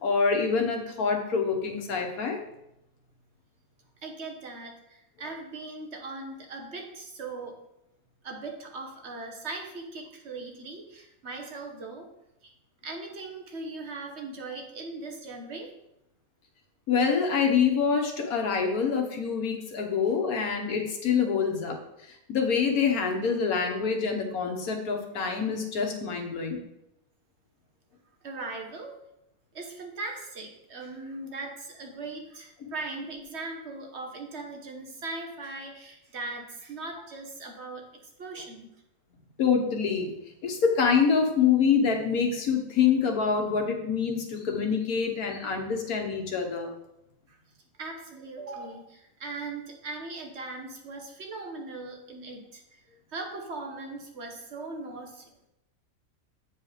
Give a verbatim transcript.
or even a thought provoking sci fi? I get that. I've been on a bit so a bit of a sci-fi kick lately myself though. Anything you have enjoyed in this genre? Well, I rewatched Arrival a few weeks ago and it still holds up. The way they handle the language and the concept of time is just mind blowing. Arrival is fantastic. Um, that's a great prime example of intelligent sci-fi that's not just about explosion. Totally. It's the kind of movie that makes you think about what it means to communicate and understand each other. Absolutely. And Amy Adams was phenomenal in it. Her performance was so nice.